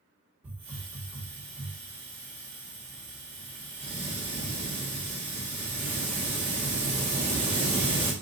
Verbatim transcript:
(no speech)